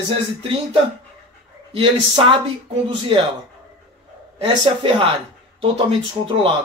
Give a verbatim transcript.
trezentos e trinta e ele sabe conduzir ela. Essa é a Ferrari, totalmente descontrolada.